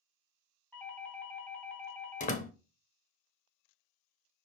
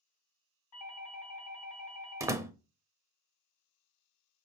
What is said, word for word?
(no speech)